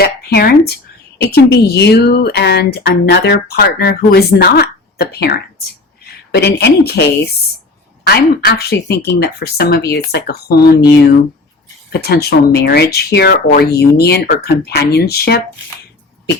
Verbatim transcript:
step parent. It can be you and another partner who is not the parent. But in any case, I'm actually thinking that for some of you, it's like a whole new potential marriage here, or union, or companionship,